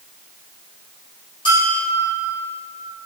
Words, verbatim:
(no speech)